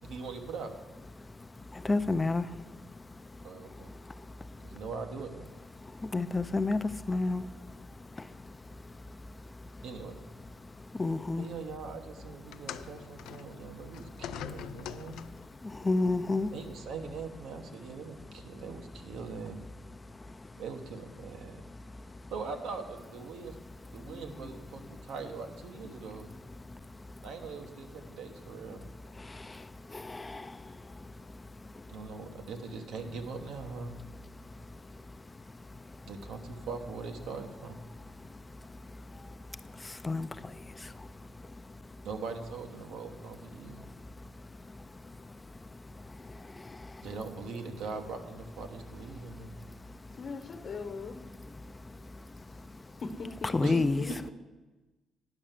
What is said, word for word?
Who you want to get put out? It doesn't matter. You know I'll do it. It doesn't matter, Slim. Anyway. Mm-hmm. Yeah, y'all, I just seen a video of Joshua Brown, but he was killed. Mm-hmm. He was singing everything. I said, yeah, they was killed. They was killed. And they was killing bad. So I thought the, the Williams, the Williams was supposed to retire like two years ago. I ain't know they was still taking dates for real. I don't know. I guess they just can't give up now, huh? They come too far from where they started from. Slim, please. Nobody's holding the rope on you. They don't believe that God brought them the fathers to leave them. Yeah, shut the hell up. Please.